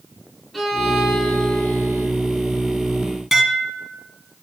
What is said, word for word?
(no speech)